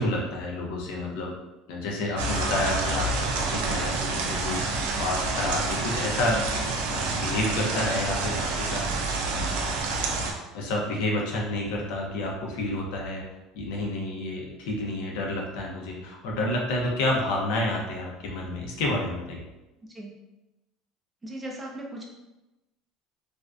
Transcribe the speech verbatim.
लगता है लोगों से मतलब जैसे आपने बताया कि आप ऑफ़िस में किसी से कोई बात करा के कुछ ऐसा बिहेव करता है या फिर आपके साथ ऐसा बिहेव अच्छा नहीं करता कि आपको फ़ील होता है कि नहीं, नहीं ये ठीक नहीं है, डर लगता है मुझे और डर लगता है तो क्या भावनाएँ आते हैं आपके मन में? इसके बारे में बताइए। जी। जी, जैसा आपने पूछा